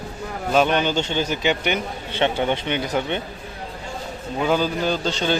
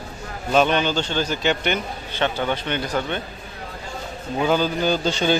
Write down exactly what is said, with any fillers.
লালমানের উদ্দেশ্যে রয়েছে ক্যাপ্টেন, সাতটা দশ মিনিটে ছাড়বে। বোরহানুদ্দিনের উদ্দেশ্যে রয়েছে